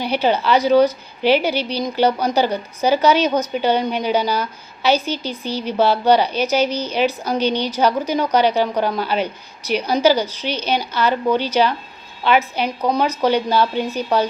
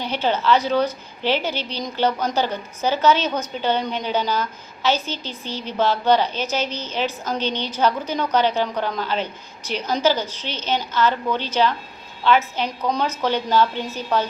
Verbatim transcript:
હેઠળ આજરોજ red ribbon club અંતર્ગત સરકારી હોસ્પિટલ મેંદરડાના આઈસીટીસી વિભાગ દ્વારા એચઆઈવી એડ્સ અંગેની જાગૃતિનો કાર્યક્રમ કરવામાં આવેલ, જે અંતર્ગત Shri N R Boricha arts and commerce કોલેજના પ્રિન્સિપાલ